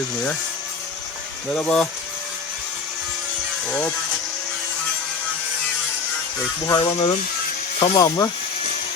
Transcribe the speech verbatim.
Gezmeye. Merhaba. Hop. Evet, bu hayvanların tamamı